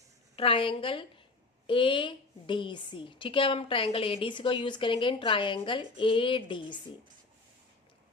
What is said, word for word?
Triangle A D C, ठीक है। अब हम ट्रायंगल ए डी सी को यूज करेंगे in triangle A D C.